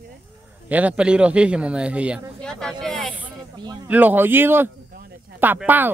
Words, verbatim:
Eso es peligrosísimo, me decía. Yo también. Los oídos tapados.